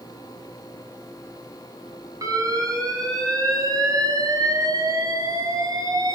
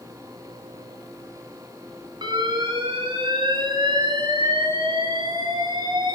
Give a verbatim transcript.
(no speech)